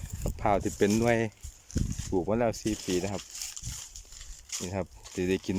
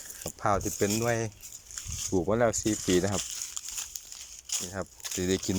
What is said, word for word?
มะพร้าวที่เป็นหน่วยปลูกมาแล้วสี่ปีนะครับนี่ครับจะได้กิน